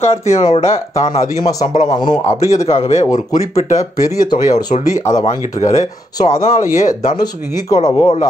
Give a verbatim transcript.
கார்த்திகனை விட தான் அதிகமாக சம்பளம் வாங்கணும் அப்படிங்கிறதுக்காகவே ஒரு குறிப்பிட்ட பெரிய தொகையை அவர் சொல்லி அதை வாங்கிட்டு இருக்காரு. ஸோ அதனாலேயே தனுஷுக்கு ஈக்குவலாவோ இல்லை